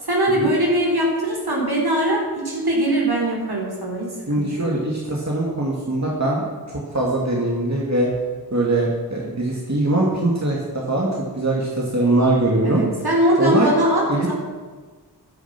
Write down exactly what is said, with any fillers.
Sen hani böyle bir ev yaptırırsan beni ara, içinde gelir ben yaparım sana. Hiç Şimdi şöyle iç tasarım konusunda ben çok fazla deneyimli ve böyle birisi değilim ama Pinterest'te falan çok güzel iç tasarımlar görüyorum. Evet, sen oradan Olay, bana at.